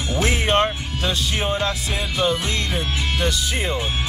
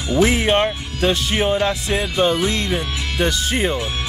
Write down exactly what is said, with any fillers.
We are the Shield. I said believe in the Shield.